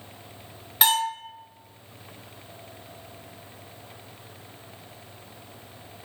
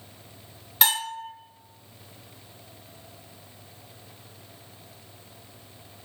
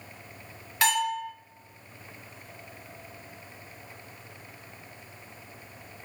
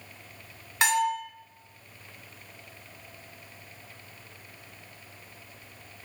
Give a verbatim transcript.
(no speech)